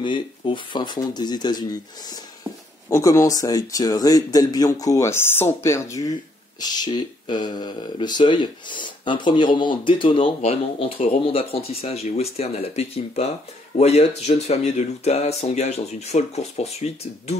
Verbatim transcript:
mais au fin fond des États-Unis. On commence avec Ray Del Bianco à cent perdus chez euh, Le Seuil. Un premier roman détonnant, vraiment, entre roman d'apprentissage et western à la Peckinpah. Wyatt, jeune fermier de l'Utah, s'engage dans une folle course-poursuite, d'où